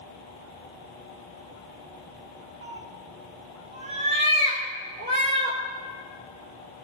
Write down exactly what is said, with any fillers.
(no speech)